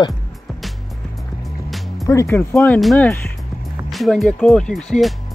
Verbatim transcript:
Pretty confined mesh. See if I can get close, you can see it.